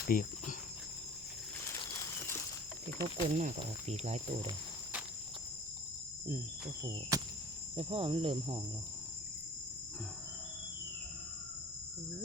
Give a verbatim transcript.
ปีกที่เขากลนมากก็ออกปีกหลายตัวเลยอืมโอ้โหแล้วพ่อมันเริ่มห่องแล้ว